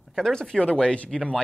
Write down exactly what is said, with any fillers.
Okay, there's a few other ways you can get them like